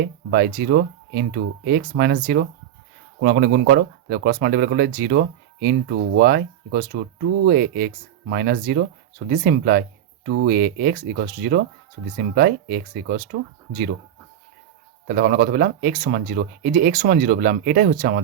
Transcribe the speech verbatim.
By zero into x minus zero, কোনাকুনি গুণ করো, তাহলে ক্রস মাল্টিপ্লাই করলে zero into Y equals to two A x minus zero, so this imply two A x equals to zero, so this imply x equals to zero. তাহলে আমরা কত পেলাম? X সমান জিরো। এই যে এক্স সমান zero পেলাম, এটাই হচ্ছে আমাদের